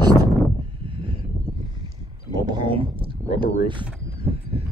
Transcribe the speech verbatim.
Mobile home, rubber roof.